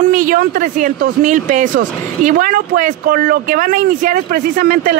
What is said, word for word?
un millón trescientos mil pesos. Y bueno, pues con lo que van a iniciar es precisamente la